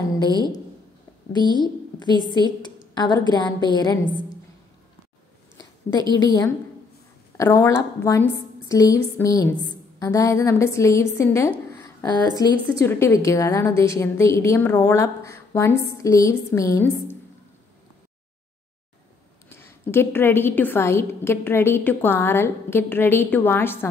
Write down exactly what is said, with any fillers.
Sunday we visit our grandparents. The idiom roll up one's sleeves means, അതായത് നമ്മുടെ സ്ലീവ്സിൻ്റെ sleeves ചുരുട്ടി വെക്കുക, അതാണ് ഉദ്ദേശിക്കുന്നത്. The idiom roll up one's sleeves means get ready to fight, get ready to quarrel, get ready to wash something.